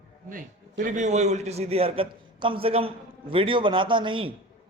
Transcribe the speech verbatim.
नहीं, फिर भी वही उल्टी सीधी हरकत। कम से कम वीडियो बनाता नहीं,